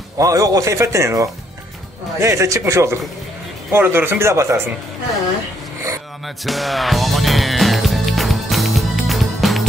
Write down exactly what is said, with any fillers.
Aa, yok o Seyfettin'in o. Ay. Neyse çıkmış olduk. Orada durursun bir daha basarsın. He.